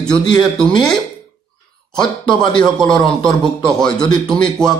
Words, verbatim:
যদিহে তুমি সত্যবাদীসকলৰ অন্তৰ্ভুক্ত হয়, যদি তুমি কোৱা